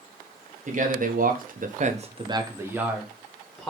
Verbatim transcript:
Together they walked to the fence at the back of the yard.